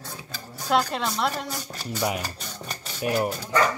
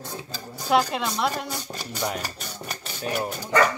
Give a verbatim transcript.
Sa akin ang mata na. Ba. Pero